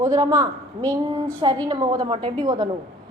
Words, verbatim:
ஓதுறோமா? மின் ஷர்ரி நம்ம ஓத மாட்டோம். எப்படி ஓதணும்?